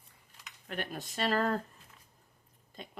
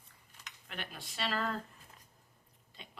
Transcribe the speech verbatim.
Put it in the center. Take